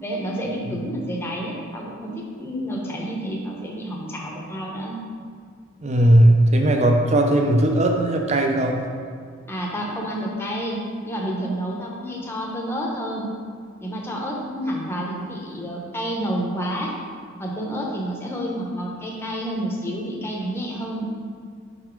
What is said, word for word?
Nên nó sẽ bị cứng ở dưới đáy ấy, tao cũng không thích nấu cháy như thế, nó sẽ bị hỏng cháo của tao nữa. Ừ, thế mày có cho thêm một chút ớt nữa cho cay không? À tao không ăn được cay, nhưng mà bình thường nấu tao cũng hay cho tương ớt hơn. Nếu mà cho ớt hẳn vào thì nó bị ờ, cay nồng quá ấy. Còn tương ớt thì nó sẽ hơi ngọt ngọt cay cay hơn một xíu, vị cay nó nhẹ hơn.